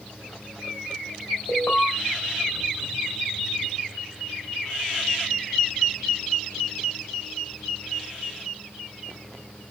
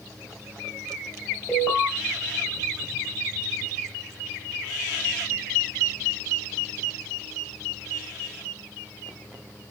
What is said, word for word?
(no speech)